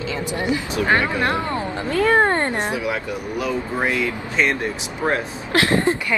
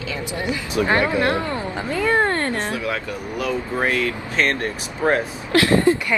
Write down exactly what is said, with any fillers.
answer. I like don't a, know. Man. This looks like a low-grade Panda Express. Okay.